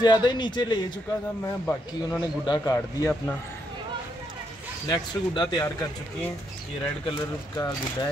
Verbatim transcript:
ज़्यादा ही नीचे ले चुका था मैं, बाकी उन्होंने गुड्डा काट दिया अपना। नेक्स्ट गुड्डा तैयार कर चुके हैं, ये रेड कलर का गुड्डा है।